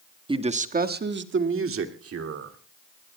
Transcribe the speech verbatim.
He discusses the music cure.